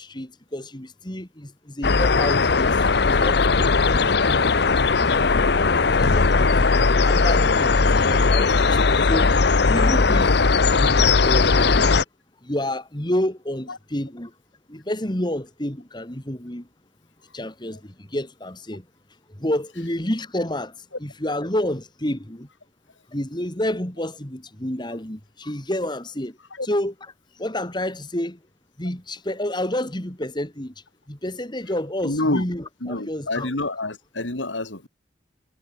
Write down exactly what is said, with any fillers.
straight because you will still is is a knockout phase. It's not after the game is a knockout phase. So even if you are low on the table, the person low on the table can even win the Champions League. You get what I'm saying? But in a league format, if you are low on the table, there's no it's not even possible to win that league. Shey you get what I'm saying? So what I'm trying to say, the ch- pe- I'll just give you percentage. The percentage of us No, winning no, Champions I League. did not ask. I did not ask for.